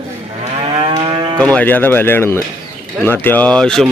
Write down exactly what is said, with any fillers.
ഒക്കെ മര്യാദ വിലയാണെന്ന് ഇന്ന് അത്യാവശ്യം